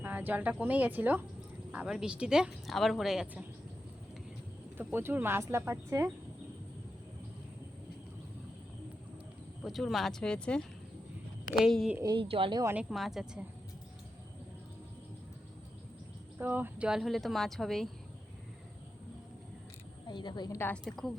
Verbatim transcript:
জলটা কমে গেছিলো, আবার বৃষ্টিতে আবার ভরে গেছে। তো প্রচুর মাছ লাফাচ্ছে, প্রচুর মাছ হয়েছে। এই এই জলেও অনেক মাছ আছে। তো জল হলে তো মাছ হবেই। এই দেখো এখানটা আসতে খুব